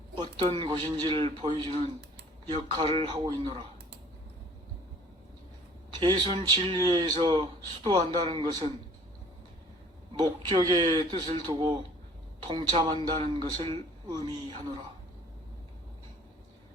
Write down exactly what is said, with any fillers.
어떤 곳인지를 보여주는 역할을 하고 있노라. 대순 진리에서 수도한다는 것은 목적의 뜻을 두고 동참한다는 것을 의미하노라.